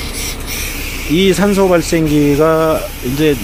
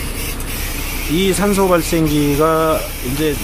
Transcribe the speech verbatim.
이 산소 발생기가 이제